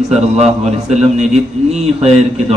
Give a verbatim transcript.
सल्लल्लाहु अलैहि वसल्लम ने जितनी खैर की